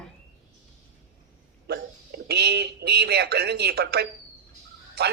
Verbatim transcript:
ดีดีแบบกันเรื่องอีกปัดไป